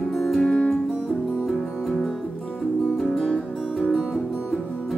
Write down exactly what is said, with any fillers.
(no speech)